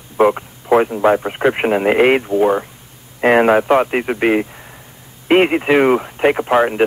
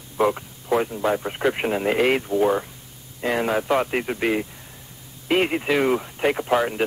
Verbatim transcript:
books, Poisoned by Prescription and the AIDS War, and I thought these would be easy to take apart and